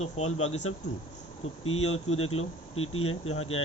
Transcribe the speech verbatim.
तो फॉल्स बाकी सब ट्रू। तो पी और क्यू देख लो, टी टी है तो यहाँ क्या